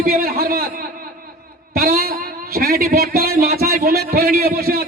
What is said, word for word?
তারা সারাটি বটতলায় মাথায় বোমের ধরে নিয়ে বসে আছে।